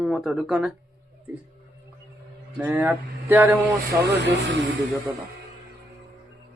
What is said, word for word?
હું તો દુકાને ને અત્યારે હું સગર જોશીની વિડીયો જોતો હતો.